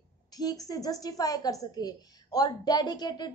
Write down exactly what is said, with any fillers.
ठीक से जस्टिफाई कर सके और डेडिकेटेड